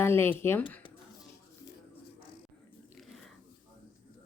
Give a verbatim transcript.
ലേഹ്യം,